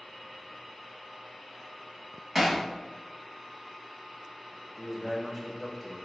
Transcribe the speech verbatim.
He was very much looked up to.